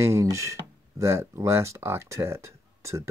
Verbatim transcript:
change that last octet to